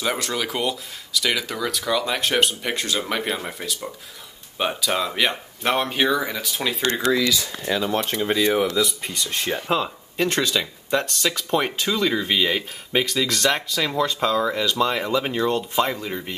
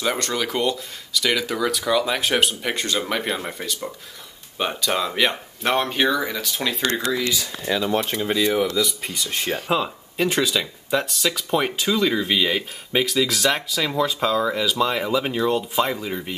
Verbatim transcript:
So that was really cool. Stayed at the Ritz-Carlton. I actually have some pictures of it. It might be on my Facebook. But uh, yeah, now I'm here and it's twenty-three degrees and I'm watching a video of this piece of shit. Huh, interesting. That six point two liter V eight makes the exact same horsepower as my eleven year old five liter V eight.